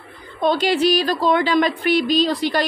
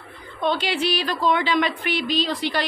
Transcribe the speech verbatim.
okay जी, तो code number three B उसी का